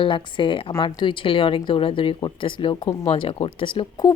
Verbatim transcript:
লাগছে। আমার দুই ছেলে অনেক দৌড়াদৌড়ি করতেছিল, খুব মজা করতেছিল, খুব